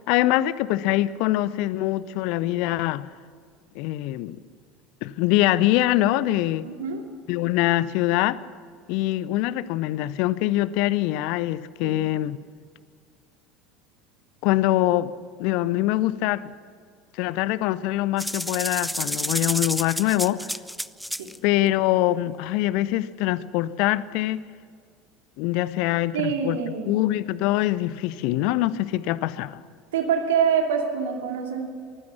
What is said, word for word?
Además de que pues ahí conoces mucho la vida eh, día a día, ¿no? De, de una ciudad. Y una recomendación que yo te haría es que cuando, digo, a mí me gusta tratar de conocer lo más que pueda cuando voy a un lugar nuevo, pero ay, a veces transportarte, ya sea en transporte Sí, público, todo es difícil, ¿no? No sé si te ha pasado. sí, porque pues tú no conoces